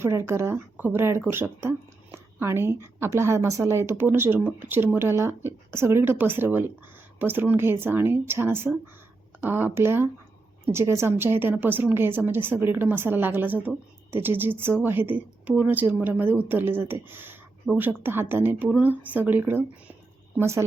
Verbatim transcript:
थोडं ॲड करा, खोबरं ॲड करू शकता आणि आपला हा मसाला आहे तो पूर्ण चिरमु चिरमुऱ्याला सगळीकडे पसरवल पसरवून घ्यायचा आणि छान असं आपल्या जे काही चमचा आहे त्यानं पसरून घ्यायचा, म्हणजे सगळीकडे मसाला लागला जातो, त्याची जी चव आहे ती पूर्ण चिरमुऱ्यामध्ये उतरली जाते. बघू शकता हाताने पूर्ण सगळीकडं मसाला